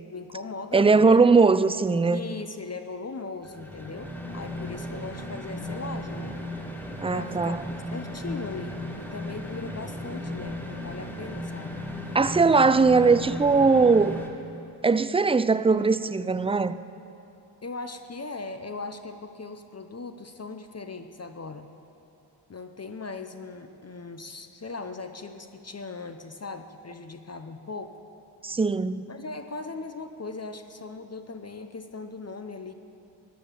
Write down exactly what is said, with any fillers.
me incomoda Ele é muito. volumoso, assim, né? Isso, ele é volumoso, entendeu? Aí por isso que eu gosto de fazer a selagem, né? Ah, Aí tá. fica certinho ali. E também dura bastante, né? Vale a pena, sabe? A selagem, ela é tipo. É diferente da progressiva, não é? Eu acho que é, eu acho que é porque os produtos são diferentes agora. Não tem mais um- uns, sei lá, uns ativos que tinha antes, sabe? Que prejudicavam um pouco. Sim. Mas é quase a mesma coisa, eu acho que só mudou também a questão do nome ali.